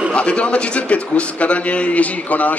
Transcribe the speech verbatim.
A teď máme třicet pět kus, Kadaně Jiří Konáš.